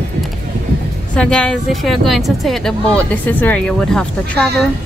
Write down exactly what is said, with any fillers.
So guys, if you're going to take the boat, this is where you would have to travel.